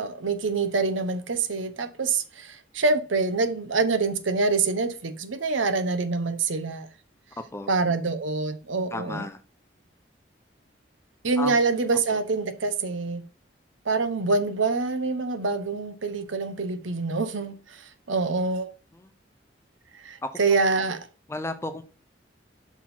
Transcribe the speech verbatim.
May kinita rin naman kasi tapos siyempre nag-ano rin kunyari si Netflix binayaran na rin naman sila, Opo. para doon, oo. Tama. Yun nga Um, lang 'di ba opo. sa'tin da kasi, parang buwan-buwan may mga bagong pelikulang Pilipino, oo. Hmm. Ako po, Kaya wala po akong